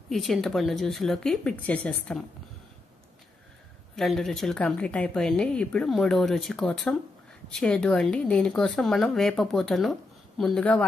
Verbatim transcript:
ఈ చింతపండు జ్యూస్లోకి మిక్స్ చేసేస్తాం. రెండు రుచులు కంప్లీట్ అయిపోయినాయి. ఇప్పుడు మూడవ రుచి కోసం చేదు అండి. దీనికోసం మనం వేప పూతను ముందుగా